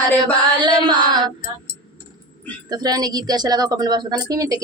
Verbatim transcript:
अरे बाल माँ। तो फ्रेंड ये गीत कैसा लगा कमेंट बॉक्स बताना। फिर मिलते